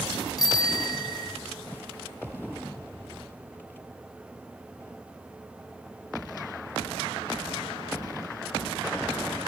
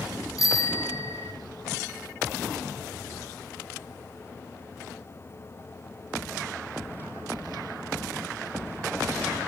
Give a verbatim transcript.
(no speech)